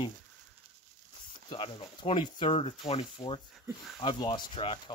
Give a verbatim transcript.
I don't know, twenty-third or twenty-fourth. I've lost track.